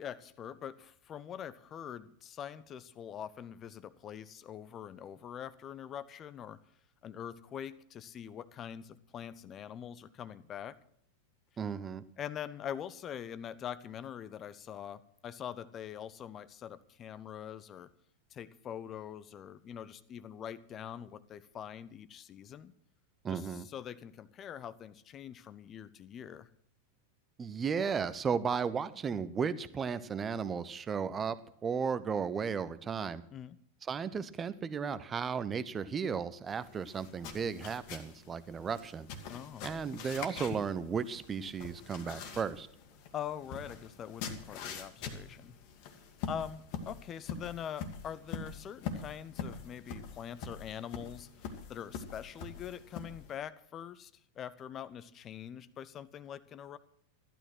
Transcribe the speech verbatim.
expert, but from what I've heard, scientists will often visit a place over and over after an eruption or an earthquake to see what kinds of plants and animals are coming back. Hmm. And then I will say in that documentary that I saw, I saw that they also might set up cameras or take photos or, you know, just even write down what they find each season, just Hmm. so they can compare how things change from year to year. Yeah, so by watching which plants and animals show up or go away over time, Mhm. scientists can figure out how nature heals after something big happens, like an eruption. Oh. And they also learn which species come back first. Oh, right. I guess that would be part of the observation. Um, okay, so then uh, are there certain kinds of maybe plants or animals that are especially good at coming back first after a mountain is changed by something like an eruption?